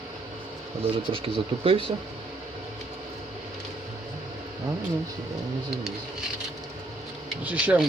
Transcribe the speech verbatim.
Але вже трошки затупився. А, ну, сюди не заліз. Очищаємо